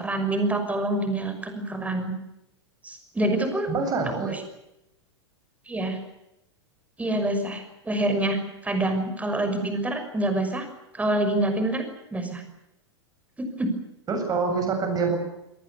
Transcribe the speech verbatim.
keran, minta tolong dinyalakan keran. Dan itu pun basah. Aku, iya, iya basah lehernya. Kadang kalau lagi pinter nggak basah, kalau lagi nggak pinter basah. Terus kalau misalkan dia